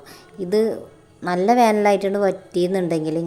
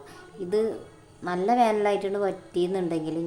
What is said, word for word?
ഇത് നല്ല വേനലായിട്ടുണ്ട് വറ്റിയെന്നുണ്ടെങ്കിൽ